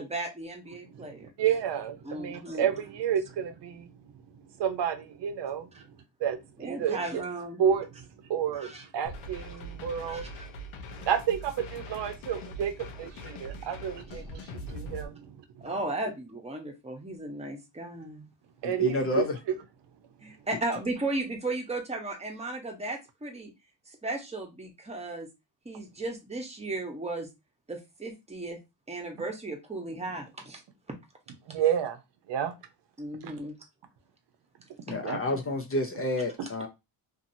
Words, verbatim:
back the N B A player. Yeah, I mean, mm-hmm. every year it's going to be somebody, you know, that's either in sports or acting world. I think I'm going to do Lawrence Hilton Jacob this year. I really think we should do him. Oh, that'd be wonderful. He's a nice guy. And you know the other. And uh, before you before you go, Tyrone, and Monica, that's pretty special because he's just this year was the fiftieth anniversary of Cooley High. Yeah, yeah. Mm-hmm. Yeah, I, I was going to just add. Uh,